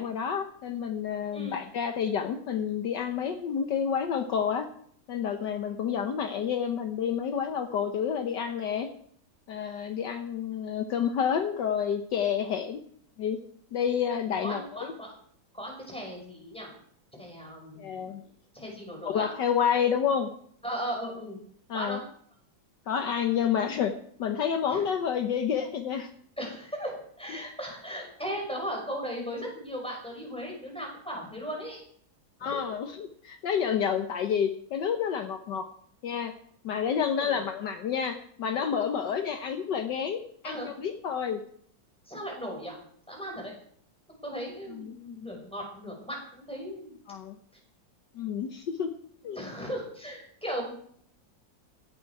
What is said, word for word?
Ngoài đó nên mình, ờ, Ừm. bạn ra thì dẫn mình đi ăn mấy mấy cái quán local á, nên đợt này mình cũng dẫn mẹ với em mình đi mấy quán local, chủ yếu là đi ăn nè, ờ, đi ăn, ơ, cơm hến rồi chè hẻm, đi đi, a, Đại Có à? Nọ. Có có có ăn cái chè gì ấy nhỉ? Chè, ờm, Chè chè gì nổi bột nổi lọc á? heo quay, đúng hông? Ờ, ờ, ờ, ừm, có ăn Ờ, không? có ăn nhưng mà mình thấy cái món đó hơi ghê ghê nha. Ê, tớ hỏi câu đấy với rất nhiều bạn tớ đi Huế, đứa nào cũng bảo thế luôn ấy. Ờ, nó nhờn nhờn tại vì cái nước nó là ngọt ngọt nha, mà cái nhân nó là Ừm. mặn mặn nha, mà nó mỡ mỡ nha, ăn rất là ngán, ăn Ơ. cho biết thôi. Sao lại nổi nhỉ? Dã man thật đấy. Ơ, tớ thấy Ừm. nửa ngọt nửa mặn, tớ thấy Ờ, ừm. Kiểu